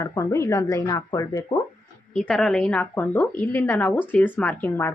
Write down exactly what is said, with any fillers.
ಮಾಡಿಕೊಂಡು ಇಲ್ಲೊಂದು ಲೈನ್ ಹಾಕ್ಕೊಳ್ಬೇಕು. ಈ ಥರ ಲೈನ್ ಹಾಕ್ಕೊಂಡು ಇಲ್ಲಿಂದ ನಾವು ಸ್ಲೀವ್ಸ್ ಮಾರ್ಕಿಂಗ್ ಮಾಡಿ